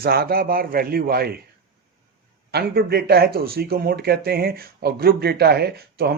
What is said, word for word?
ज्यादा बार वैल्यू आए, ungroup data है तो उसी को मोड कहते हैं, और ग्रुप डेटा है तो हम